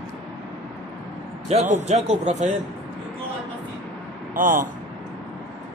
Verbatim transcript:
Jacob, Jacob, Rafael. Ah.